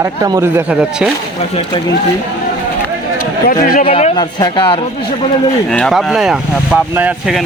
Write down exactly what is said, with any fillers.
আরেকটা মরিচ দেখা যাচ্ছে আপনার ছেকার পাবনায়া পাবনায়া সেকেন্ড